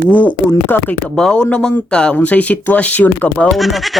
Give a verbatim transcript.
uon ka kay kabaw naman ka unsay sitwasyon kabaw na ka